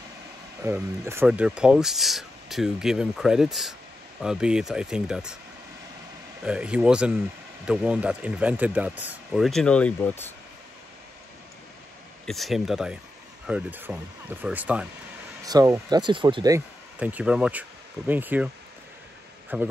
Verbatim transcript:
um, further posts to give him credit, albeit I think that uh, he wasn't the one that invented that originally, but it's him that I heard it from the first time. So that's it for today. Thank you very much for being here. Have a